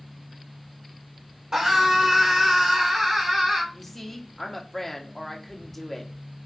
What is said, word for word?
You see, I'm a friend, or I couldn't do it.